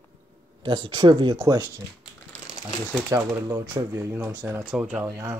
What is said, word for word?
That's a trivia question. I just hit y'all with a little trivia, you know what I'm saying? I told y'all, y'all